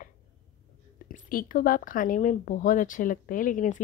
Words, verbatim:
सीख कबाब खाने में बहुत अच्छे लगते हैं, लेकिन इसी